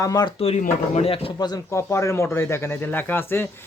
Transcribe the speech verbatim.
আমার তৈরি মোটর, মানে একশো পার্সেন্ট কপারের মোটর। এই দেখেন এই যে লেখা আছে